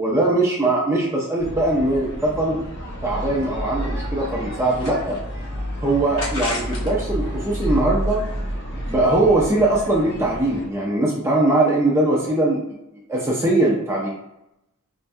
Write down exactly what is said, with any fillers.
وده مش مع مش مسألة بقى إن طفل تعبان أو عنده مشكلة فبنساعده، لأ، هو يعني الدرس الخصوصي النهارده بقى هو وسيلة أصلا للتعليم، يعني الناس بتتعامل معاه لأن ده الوسيلة الأساسية للتعليم.